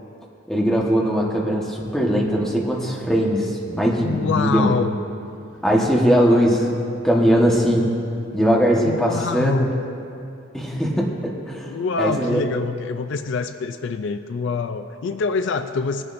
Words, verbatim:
Ele gravou numa câmera super lenta, não sei quantos frames, mais de um Uau! milhão. Aí você vê a luz caminhando assim, devagarzinho passando. Uau! Aí Uau, você que vê. legal. Eu vou pesquisar esse experimento. Uau. Então, exato. Então você